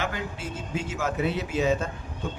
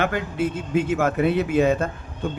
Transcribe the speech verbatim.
यहाँ पे डी की बी की बात करें, ये बी आया था तो